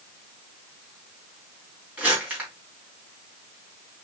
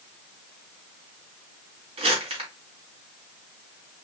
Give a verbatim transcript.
(no speech)